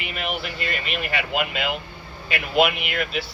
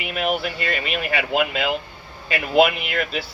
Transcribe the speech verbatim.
females in here, and we only had one male. In one year of this